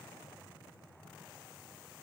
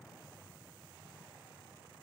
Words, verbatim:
(no speech)